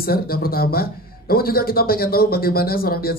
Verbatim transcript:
Yang pertama, namun juga kita pengen tahu bagaimana seorang Dian